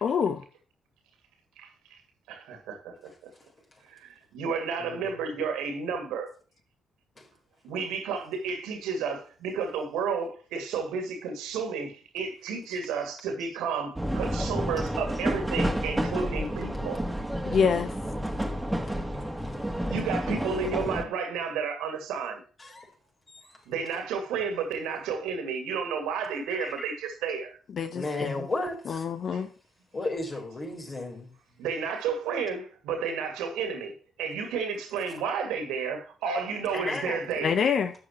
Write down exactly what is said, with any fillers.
Oh. You are not a member, you're a number. We become, it teaches us, because the world is so busy consuming, it teaches us to become consumers of everything, including people. Yes. You got people in your life right now that are unassigned. They're not your friend, but they're not your enemy. You don't know why they're there, but they just there. They just Man, there. What? Mm-hmm. What is your reason? They're not your friend, but they're not your enemy. And you can't explain why they're there. All you know is they're there. They're there.